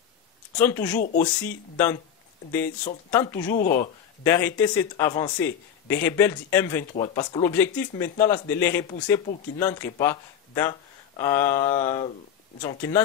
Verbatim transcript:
sont toujours aussi dans des, sont, tentent toujours d'arrêter cette avancée des rebelles du M vingt-trois. Parce que l'objectif maintenant, là, c'est de les repousser pour qu'ils n'entrent pas dans... Euh, qu'ils